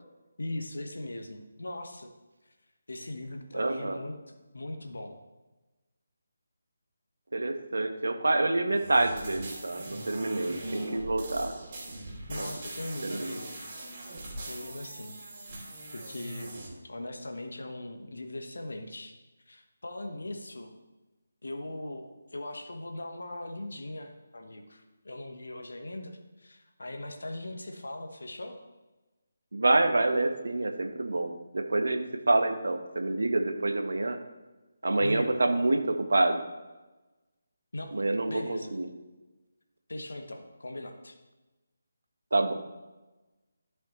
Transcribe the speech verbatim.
Isso, esse mesmo. Nossa, esse livro também é Aham, muito, muito bom. interessante. Eu, pa- eu li metade dele, tá? Não terminei, tenho que voltar. Nossa, termine. Termina assim. Porque, honestamente, é um livro excelente. Falando nisso, eu, eu acho que eu vou dar uma lidinha, amigo. Eu não li hoje ainda. Aí mais tarde a gente se fala, fechou? Vai, vai ler sim, é sempre bom. Depois a gente se fala então. Você me liga depois de amanhã? Amanhã eu vou estar Ligo. muito ocupado. Amanhã eu Não, não vou beleza. conseguir. Fechou então, combinado. Tá bom.